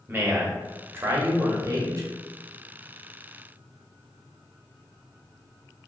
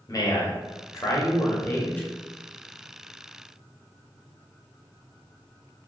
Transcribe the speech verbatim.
May I try you on a page?